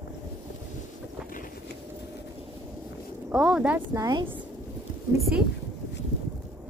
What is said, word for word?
Oh, that's nice. Let me see.